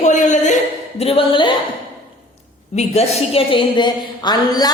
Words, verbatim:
പോലെയുള്ളത് ധ്രുവങ്ങള് വികർഷിക്കുക ചെയ്യുന്നത്. അൺലൈക്ക്